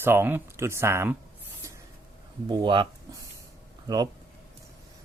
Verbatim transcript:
สองจุดสาม บวกลบ